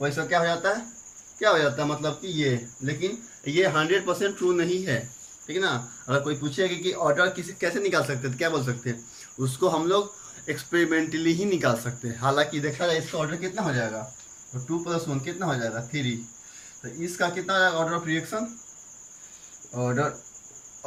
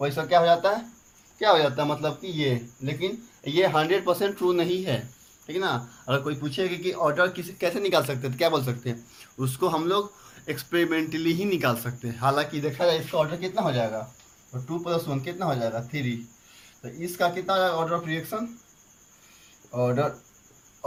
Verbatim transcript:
वैसा क्या हो जाता है, क्या हो जाता है मतलब कि ये, लेकिन ये हंड्रेड परसेंट ट्रू नहीं है, ठीक है ना। अगर कोई पूछेगा कि ऑर्डर किसी कैसे निकाल सकते हैं तो क्या बोल सकते हैं, उसको हम लोग एक्सपेरिमेंटली ही निकाल सकते हैं। हालांकि देखा जाए इसका ऑर्डर कितना हो जाएगा, तो टू प्लस वन कितना हो जाएगा, थ्री। तो इसका कितना हो जाएगा ऑर्डर ऑफ रिएक्शन, ऑर्डर